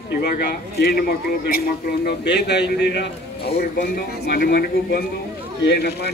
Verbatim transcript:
ಇವಾಗ ಹೆಣ್ಣು ಮಕ್ಕಳು ಗಂಡು ಮಕ್ಕಳು ಅನ್ನೋ ಭೇದ ಇಲ್ದಿರ ಅವ್ರು ಬಂದು ಮನೆ ಮನೆಗೂ ಬಂದು ಏನಪ್ಪ